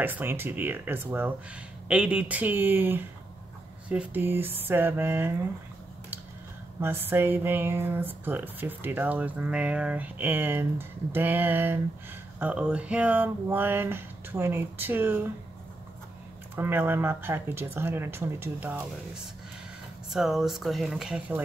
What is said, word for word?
Sling T V as well. A D T fifty-seven. My savings, put fifty dollars in there. And Dan, I owe him one twenty-two for mailing my packages, one hundred twenty-two dollars. So let's go ahead and calculate